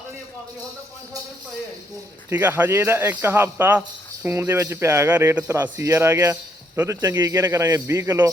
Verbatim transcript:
ਠੀਕ ਹੈ। ਹਜੇ ਇਹਦਾ ਇੱਕ ਹਫ਼ਤਾ ਸੂਣ ਦੇ ਵਿੱਚ ਪਿਆ ਹੈਗਾ। ਰੇਟ ਤਰਾਸੀ ਹਜ਼ਾਰ ਆ ਗਿਆ। ਦੁੱਧ ਚੰਗੀ ਕੇਅਰ ਕਰਾਂਗੇ ਵੀਹ ਕਿਲੋ।